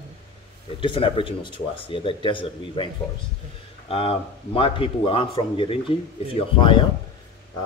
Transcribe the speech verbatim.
They're different Aboriginals to us. Yeah, they're desert, we rainforest. Um, my people, where I'm from, Yerinji, if yeah. you're high up,